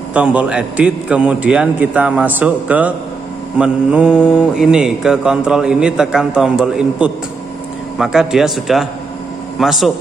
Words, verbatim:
tombol edit, kemudian kita masuk ke menu ini, ke kontrol ini, tekan tombol input, maka dia sudah masuk